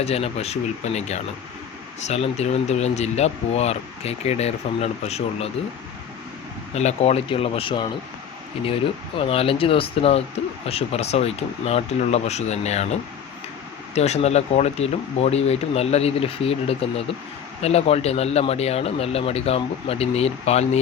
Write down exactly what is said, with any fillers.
ജന പശു വിൽപ്പനയ്ക്കാണ്. സ്ഥലം തിരുവനന്തപുരം ജില്ല, പൂവാർ കെ കെ ഡയറി ഫാമിലാണ് പശു ഉള്ളത്. നല്ല ക്വാളിറ്റിയുള്ള പശുവാണ്. ഇനിയൊരു നാലഞ്ച് ദിവസത്തിനകത്ത് പശു പ്രസവിക്കും. നാട്ടിലുള്ള പശു തന്നെയാണ്. അത്യാവശ്യം നല്ല ക്വാളിറ്റിയിലും ബോഡി വെയ്റ്റും നല്ല രീതിയിൽ ഫീഡ് എടുക്കുന്നതും നല്ല ക്വാളിറ്റി, നല്ല മടിയാണ്, നല്ല മടികാമ്പും മടി നീർ പാൽ നീർ